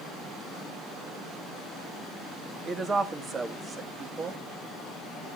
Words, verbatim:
It is often so with sick people.